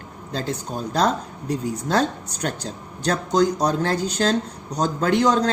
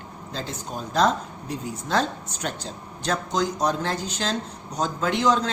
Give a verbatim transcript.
That is called the divisional structure. जब कोई organisation बहुत बड़ी ऑर्गेनाइजेशन